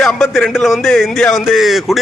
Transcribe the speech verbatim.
ஐம்பத்தி ரெண்டுல வந்து இந்தியா வந்து குடி